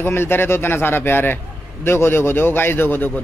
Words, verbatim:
को मिलता रहे तो इतना सारा प्यार है। देखो देखो देखो गाइस, देखो देखो